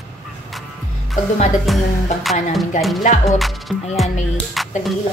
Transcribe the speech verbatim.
Pag dumadating yung bangka namin galing laot, ayan, may tag-iilang